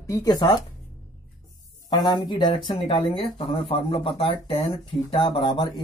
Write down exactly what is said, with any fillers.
P के साथ परिणामी की डायरेक्शन निकालेंगे तो हमें फॉर्मूला पता है टेन थीटा बराबर